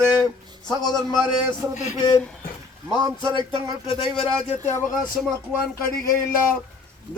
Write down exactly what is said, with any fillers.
സഹോദരന്മാരെ ശ്രദ്ധിപ്പീൻ. മാംസരക്തങ്ങൾക്ക് ദൈവരാജ്യത്തെ അവകാശമാക്കുവാൻ കഴിയുകയില്ല.